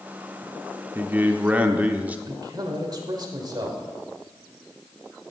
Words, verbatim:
He gave Randy his... I cannot express myself.